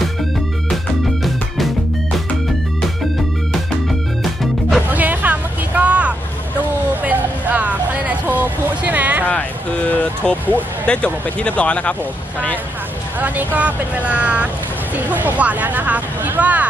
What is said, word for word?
โอเคค่ะเมื่อกี้ก็ดูเป็นอ่าเขาเรียกอะไรโชว์พลุใช่ไหมใช่คือโชว์พลุได้จบลงไปที่เรียบร้อยแล้วครับผมตอนนี้ค่ะแล้วตอนนี้ก็เป็นเวลาสี่ทุ่มกว่าแล้วนะคะคิดว่า